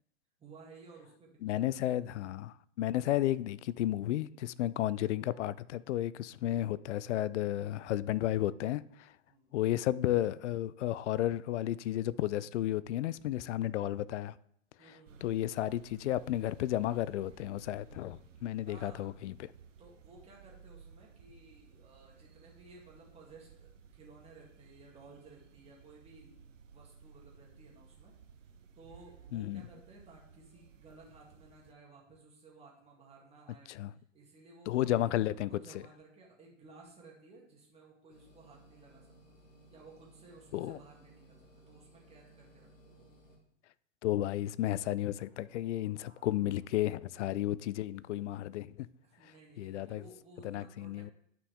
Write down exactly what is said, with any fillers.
हुआ है ये और उस पे पिक्चर मैंने बनी है। शायद हाँ मैंने शायद एक देखी थी मूवी जिसमें कॉन्जरिंग का पार्ट होता है, तो एक उसमें होता है शायद हस्बैंड वाइफ होते हैं। वो ये सब हॉरर वाली चीज़ें जो पोजेस्ड हुई होती है ना इसमें, जैसे आपने डॉल बताया, हम्म हम्म हम्म। तो ये सारी चीज़ें अपने घर पे जमा कर रहे होते हैं वो शायद। मैंने हाँ देखा था वो हाँ। कहीं पे। तो वो क्या करते हैं उसमें कि अ, जितने भी ये मतलब पजेस्ड खिलौने रहते हैं या डॉल्स रहती है या कोई भी वस्तु मतलब रहती है ना उसमें, तो वो क्या हम्म। करते हैं ताकि किसी गलत हाथ में ना जाए, वापस उससे वो आत्मा बाहर ना आए, अच्छा, इसीलिए वो तो वो जमा कर लेते हैं उनको खुद से। जमा करके एक ग्लास रहती है जिसमें वो कोई उसको हाथ नहीं लगा सकता या वो खुद से उसमें तो से बाहर नहीं निकल सकता, तो उसमें कैद करके रखते हैं वो। तो भाई इसमें ऐसा नहीं हो सकता क्या ये इन सबको मिलके सारी वो चीज़ें इनको ही मार दे? नहीं नहीं ये नहीं, ज़्यादा वो वो खतरनाक सीन नहीं है?